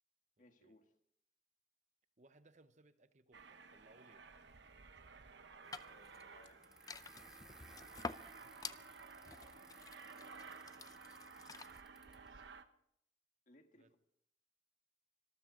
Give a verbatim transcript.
ماشي قول. واحد دخل مسابقه اكل كفته، طلعوا لي. ليه التليفون